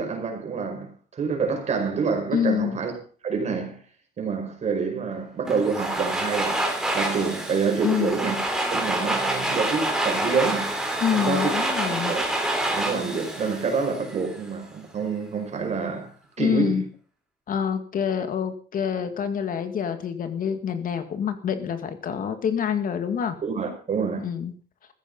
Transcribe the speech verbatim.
Anh Văn cũng là thứ rất là rất cần, tức là rất cần Ừm. không phải là thời điểm này, nhưng mà thời điểm mà bắt đầu vô học đại hay là ra trường, tại vì ở trường Ừm. Mỹ mà công nhận nó do cái tầm thế giới mà, Ừm, nó đúng cái rồi. nó làm vậy, nên là cái đó là bắt buộc nhưng mà không không phải là kiên quyết. Ừm. Ô kê, ô kê, coi như là giờ thì gần như ngành nào cũng mặc định là phải có tiếng Anh rồi, đúng hông? Đúng rồi, đúng rồi. Ừm.